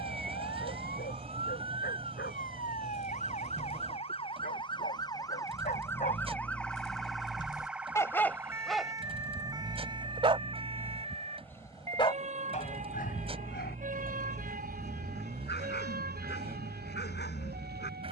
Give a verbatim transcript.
(no speech)